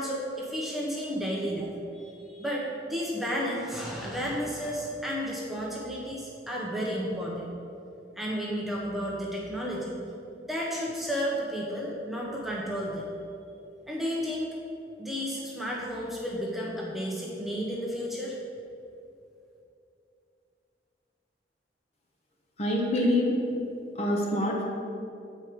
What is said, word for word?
also efficiency in daily life. But these balance, awarenesses, and responsibilities are very important. And when we talk about the technology, that should serve the people, not to control them. And do you think these smart homes will become a basic need in the future? I believe uh, smart